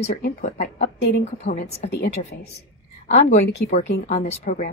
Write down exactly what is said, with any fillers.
user input by updating components of the interface. I'm going to keep working on this program.